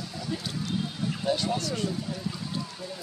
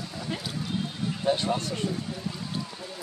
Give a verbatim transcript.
That's awesome.